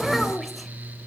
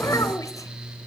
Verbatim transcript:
(no speech)